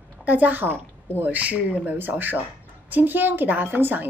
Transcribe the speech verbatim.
大家好，我是美如小舍，今天给大家分享一